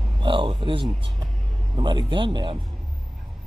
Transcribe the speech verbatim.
Well, if it isn't Nomadic Van Man.